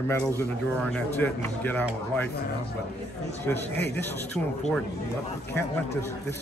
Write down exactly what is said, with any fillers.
medals in the drawer and that's it, and get on with life, you know. But this, hey, this is too important. You can't let this this